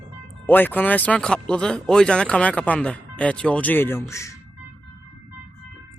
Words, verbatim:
O ekranı resmen kapladı. O yüzden de kamera kapandı. Evet, yolcu geliyormuş.